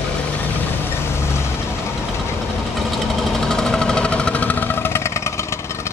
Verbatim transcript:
(no speech)